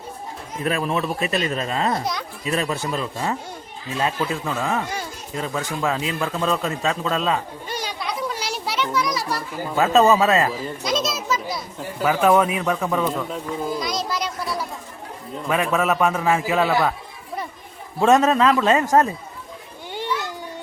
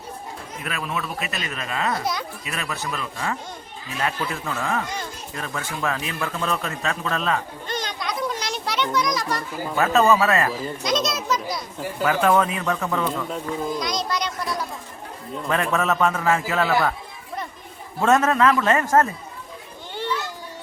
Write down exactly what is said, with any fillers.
ಇದ್ರಾಗ ನೋಟ್ಬುಕ್ ಐತಲ್ಲ ಇದ್ರಾಗ ಇದ್ರಾಗ ಬರ್ಸ್ಕೊಂಬರ್ಬೇಕಾ ನೀನು ಯಾಕೆ ಕೊಟ್ಟಿರ್ತ ನೋಡ ಇದ್ರಾಗ ಬರ್ಸ್ಕೊಂಬ ನೀನು ಬರ್ಕೊಂಬರ್ಬೇಕ ನೀನು ತಾತನ ಕೊಡಲ್ಲ ಬರ್ತಾವ ಮರಯ ಬರ್ತಾವ ನೀನು ಬರ್ಕೊಂಬರ್ಬೇಕು ಬರಕ್ ಬರಲ್ಲಪ್ಪ ಅಂದ್ರೆ ನಾನು ಕೇಳಲ್ಲಪ್ಪ ಬಿಡು ಅಂದ್ರೆ ನಾನು ಬಿಡ್ಲ ಏನು ಸಾಲಿ